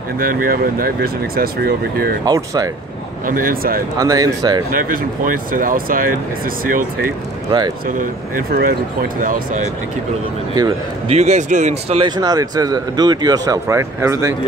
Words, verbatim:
And then we have a night vision accessory over here. Outside? On the inside. On the inside. Night vision points to the outside. It's a sealed tape. Right. So the infrared would point to the outside and keep it illuminated. Do you guys do installation or it says do it yourself, right? Everything?